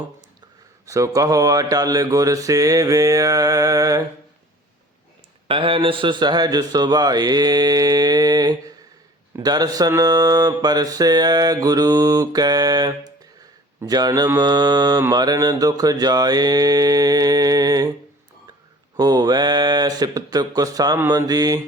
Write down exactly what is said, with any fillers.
ਸੋ ਕਹੋ ਅਟਲ ਗੁਰ ਸੇਵਿਐ, ਅਹਨਿਸ ਸਹਿਜ ਸੁਭਾਏ। ਦਰਸ਼ਨ ਪਰਸੈ ਗੁਰੂ ਕੈ, ਜਨਮ ਮਰਨ ਦੁਖ ਜਾਏ। ਹੋਵੈ ਸਿਪਤ ਕੁ ਸਾਮਦੀ,